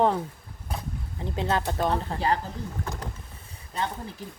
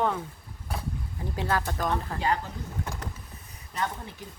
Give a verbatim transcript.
อันนี้เป็นลาบปลาตองนะคะยาก็รีบลาบก็ได้กิน